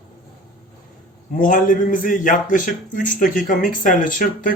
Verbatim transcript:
Muhallebimizi yaklaşık üç dakika mikserle çırptık.